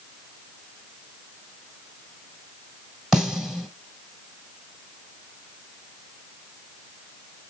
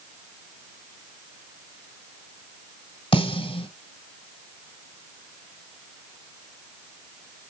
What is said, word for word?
(no speech)